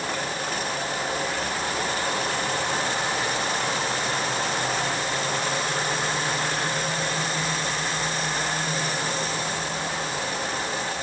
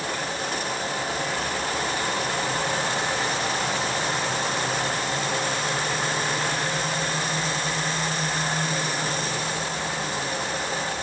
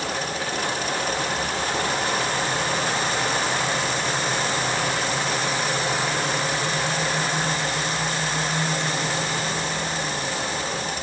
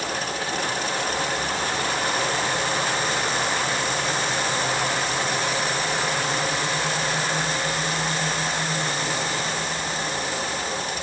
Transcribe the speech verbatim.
(no speech)